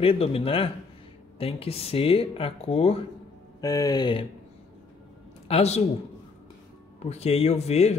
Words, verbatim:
predominar, tem que ser a cor é, azul. Porque aí eu vejo